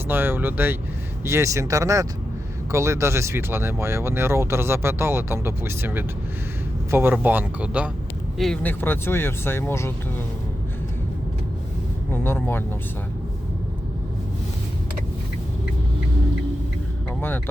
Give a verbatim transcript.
Знаю, у людей є інтернет, коли навіть світла немає. Вони роутер запитали, там, допустим, від повербанку, да? І в них працює все, і можуть, ну, нормально все. А в мене